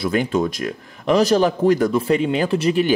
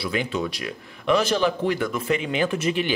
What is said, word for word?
juventude. Ângela cuida do ferimento de Guilherme.